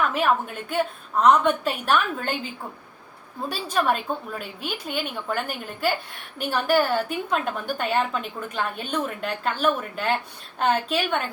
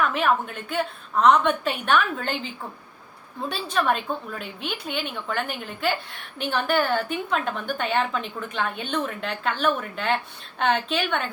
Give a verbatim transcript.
எல்லாமே அவங்களுக்கு ஆபத்தை தான் விளைவிக்கும். முடிஞ்ச வரைக்கும் உங்களுடைய வீட்லயே நீங்க குழந்தைங்களுக்கு நீங்க வந்து தின்பண்டம் வந்து தயார் பண்ணி கொடுக்கலாம். எள்ளு உருண்டை, கடலை உருண்டை, கேழ்வரகு